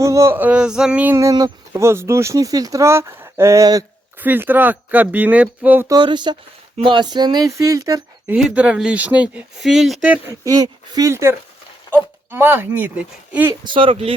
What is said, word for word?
було е, замінено, воздушні фільтра, е, фільтра кабіни, повторюся, масляний фільтр, гідравлічний фільтр і фільтр оп, магнітний. І сорок літрів.